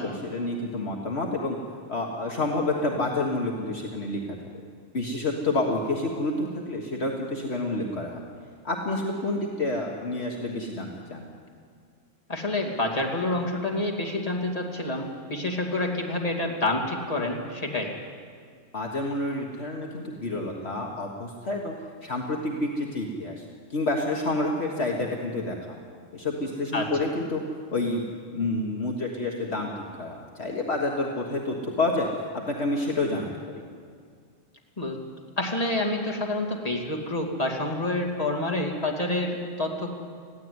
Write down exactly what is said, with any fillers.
সেটা নিয়ে কিন্তু মতামত এবং সম্ভব একটা বাজার মূল্য কিন্তু সেখানে লেখা থাকে। বিশেষত্ব বা ঐতিহাসিক গুরুত্ব থাকলে সেটাও কিন্তু সেখানে উল্লেখ করা হয়। আপনি আসলে কোন দিকটা নিয়ে আসলে বেশি জানতে চান? আসলে বাজারগুলোর অংশটা নিয়ে বেশি জানতে চাচ্ছিলাম, বিশেষজ্ঞরা কিভাবে এটার দাম ঠিক করেন সেটাই। বাজার মূল্য নির্ধারণে কিন্তু বিরলতা, অবস্থা এবং সাম্প্রতিক বিক্রির যে ইতিহাস কিংবা আসলে সংগ্রহের চাহিদাটা কিন্তু দেখা হয়। এসব বিশ্লেষণ করে আচ্ছা, কিন্তু ওই উম, মুদ্রাটি আসলে দাম ঠিক করা হয়। চাইলে বাজার দর কোথায় তথ্য পাওয়া যায় আপনাকে আমি সেটাও জানাতে পারি। বুঝ- আসলে আমি তো সাধারণত ফেসবুক গ্রুপ বা সংগ্রহের ফরমারে বাজারের তথ্য